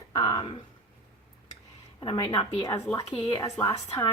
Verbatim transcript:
um, and I might not be as lucky as last time.